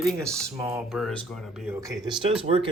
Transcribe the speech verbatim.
Hitting a small burr is going to be okay. This does work